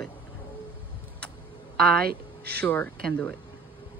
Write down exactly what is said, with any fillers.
I sure can do it.